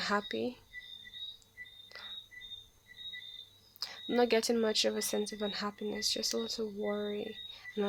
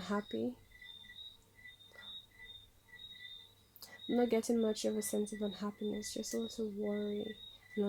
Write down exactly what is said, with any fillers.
happy. I'm not getting much of a sense of unhappiness, just a little worry and